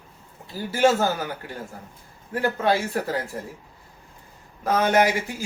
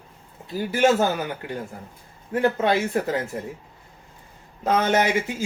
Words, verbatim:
കിടിലൻ സാധനം തന്നെ, കിടിലൻ സാധനം. ഇതിൻ്റെ പ്രൈസ് എത്രയാണെന്ന് വെച്ചാൽ നാലായിരത്തി